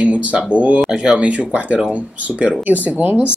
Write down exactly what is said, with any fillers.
muito sabor, mas realmente o quarteirão superou. E os segundos?